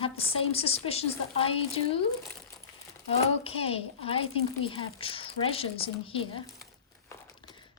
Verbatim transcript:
have the same suspicions that I do? Okay, I think we have treasures in here.